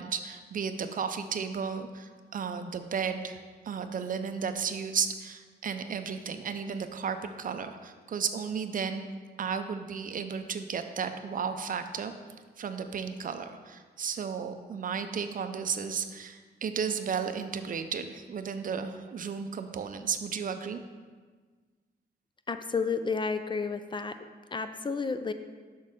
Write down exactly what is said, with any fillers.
be it the coffee table, uh, the bed, uh, the linen that's used, and everything, and even the carpet color, because only then I would be able to get that wow factor from the paint color. So my take on this is it is well integrated within the room components. Would you agree? Absolutely, I agree with that. Absolutely.